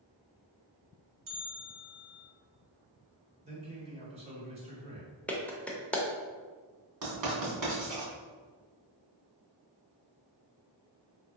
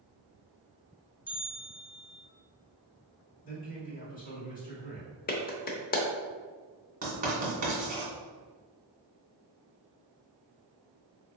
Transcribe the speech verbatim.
Then came the episode of Mister Grimm.